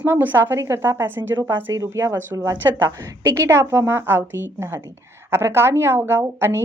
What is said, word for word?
બસમાં મુસાફરી કરતા પેસેન્જરો પાસે રૂપિયા વસૂલવા છતાં ટિકિટ આપવામાં આવતી ન હતી। આ પ્રકારની અગાઉ અનેક